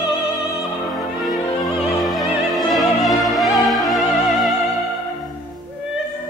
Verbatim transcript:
(no speech)